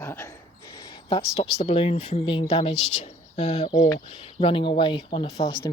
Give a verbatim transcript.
that. That stops the balloon from being damaged uh, or running away on a fast